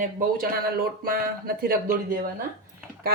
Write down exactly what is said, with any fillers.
બહુ ચણાના લોટમાં નથી રગદોળી દેવાના.